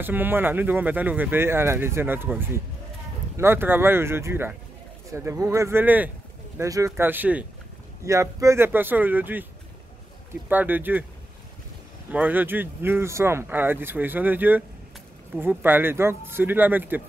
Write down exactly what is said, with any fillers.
À ce moment-là, nous devons maintenant nous réveiller à analyser notre vie. Notre travail aujourd'hui, là, c'est de vous révéler des choses cachées. Il y a peu de personnes aujourd'hui qui parlent de Dieu. Mais aujourd'hui, nous sommes à la disposition de Dieu pour vous parler. Donc, celui-là même qui te